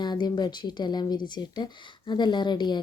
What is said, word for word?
ആദ്യം ബെഡ്ഷീറ്റ് എല്ലാം വിരിച്ചിട്ട് അതെല്ലാം റെഡിയാക്കി